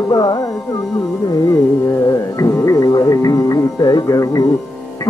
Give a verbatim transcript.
ತಗವು